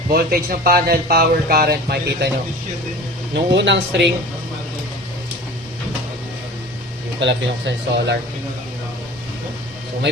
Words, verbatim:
Voltage ng panel, power current, makikita nyo. Nung unang string, yung pala pinuksan yung solar.